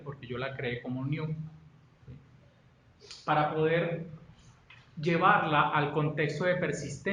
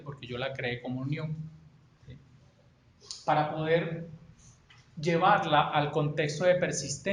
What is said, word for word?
porque yo la creé como new, ¿sí? Para poder llevarla al contexto de persistencia.